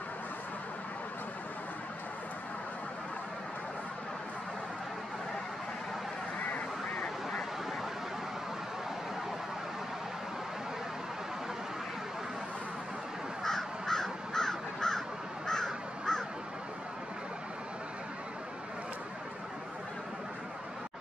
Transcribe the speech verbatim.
(no speech)